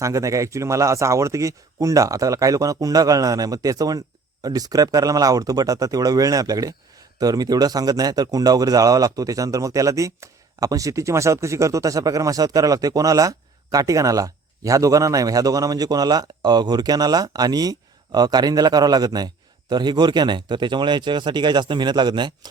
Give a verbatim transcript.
सांगत नाही का. ॲक्च्युली मला असं आवडतं की कुंडा, आता काही लोकांना कुंडा कळणार नाही, मग त्याचं पण डिस्क्राईब करायला मला आवडतं, बट आता तेवढा वेळ नाही आपल्याकडे, तर मी तेवढं सांगत नाही. तर कुंडा वगैरे जाळावा लागतो, त्याच्यानंतर मग त्याला ती आपण शेतीची मशागत कशी करतो तशा प्रकारे मशागत करावी लागते. कोणाला? काटिकानाला. ह्या दोघांना नाही, ह्या दोघांना म्हणजे कोणाला? घोरक्यानाला आणि कारिंद्याला करावं लागत नाही, तर हे घोरक्यान आहे, तर त्याच्यामुळे ह्याच्यासाठी काही जास्त मेहनत लागत नाही.